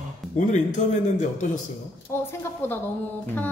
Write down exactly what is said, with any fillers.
오늘 인터뷰했는데 어떠셨어요? 어, 생각보다 너무 편한